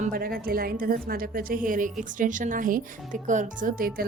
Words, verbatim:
अंबाडा घातलेला आहे. तसंच माझ्याकडे जे हेअर एक्सटेन्शन आहे ते कर्लचं ते त्याला